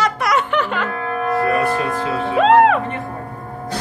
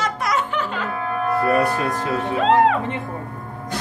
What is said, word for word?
Сейчас, сейчас, сейчас.